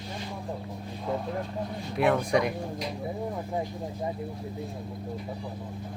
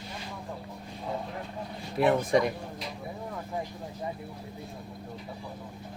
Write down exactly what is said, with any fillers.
બેવ સરે